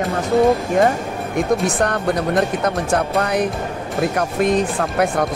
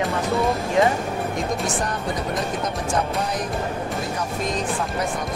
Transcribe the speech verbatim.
yang masuk ya, itu bisa benar-benar kita mencapai recovery sampai seratus